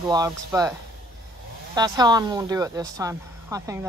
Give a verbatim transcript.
vlogs, but that's how I'm gonna do it this time. I think that